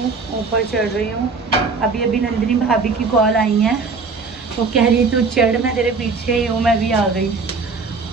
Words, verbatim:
ऊपर चढ़ रही हूँ। अभी अभी नंदिनी भाभी की कॉल आई है, वो कह रही तू चढ़, मैं तेरे पीछे ही हूँ। मैं भी आ गई।